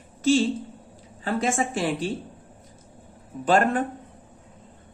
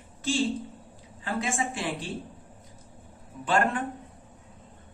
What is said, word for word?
कि हम कह सकते हैं कि बर्न